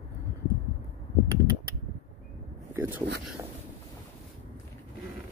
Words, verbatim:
Get torch.